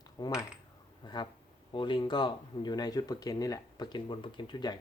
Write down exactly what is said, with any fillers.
ของใหม่นะครับโอลิงก็อยู่ในชุดประเก็นนี่แหละประเก็นบนประเก็นชุดใหญ่